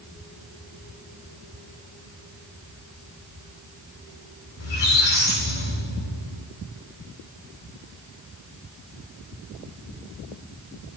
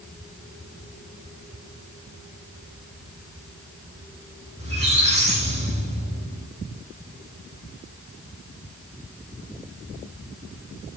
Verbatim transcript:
(no speech)